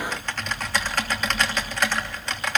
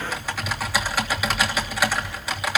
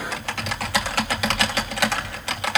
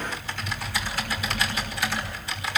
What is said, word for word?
(no speech)